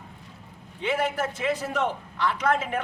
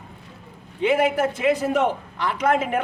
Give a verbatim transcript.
ఏదైతే చేసిందో అట్లాంటి